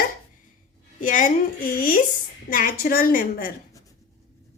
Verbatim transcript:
n is natural number.